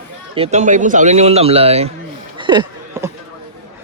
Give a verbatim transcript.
येतम बाई पण सावली नेऊन थांबलाय.